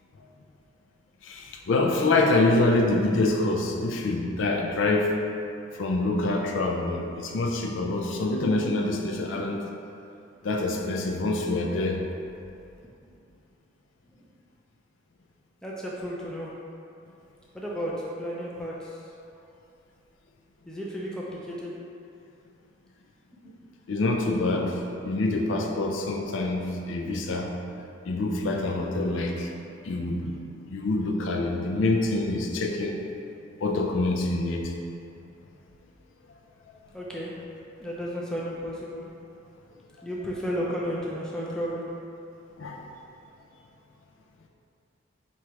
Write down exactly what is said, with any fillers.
Well, flight are usually the biggest cost if you di- drive from local travel. It's much cheaper, but some international destinations aren't that expensive once you are there. That's helpful to know. What about planning parts? Is it really complicated? It's not too bad. You need a passport, sometimes a visa. You book flight and hotel like you would you would locally. The main thing is checking what documents you need. Okay, that doesn't sound impossible. Do you prefer local or international travel?